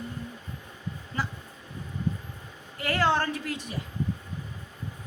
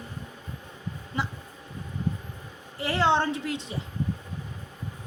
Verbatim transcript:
ਨਾ ਇਹ orange peach ਹੈ।